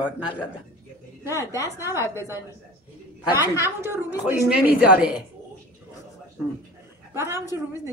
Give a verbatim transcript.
نزدم. نه دست نباید بزنی. باید همونجا رو میز نشون بدی. خب این نمیذاره. باید همونجا رو میز